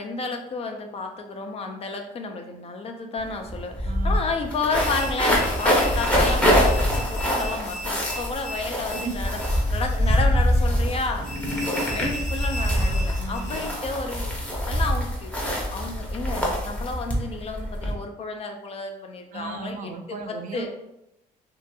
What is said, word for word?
எந்த அளவுக்கு வந்து பார்த்துக்கிறோமோ அந்த அளவுக்கு நம்மளுக்கு நல்லது தான் நான் சொல்லுவேன். ஆனால் இப்போ வர பாருங்களேன், இப்போ கூட வயலில் வந்து நட நட நடவு நட சொல்கிறியா ஃபுல்லாக நான் நடுவேன் அப்படின்ட்டு ஒரு எல்லாம் அவங்க அவங்க எங்க நம்மளாம் வந்து நீங்களாம் வந்து பார்த்தீங்கன்னா ஒரு குழந்தை அது போல பண்ணியிருக்காங்க, அவங்களாம் எட்டு பத்து